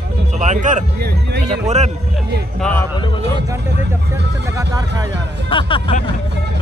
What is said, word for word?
शुभांकर अच्छा पूरन हाँ बोलो बोलो घंटे से जब से लगातार खाया जा रहा है।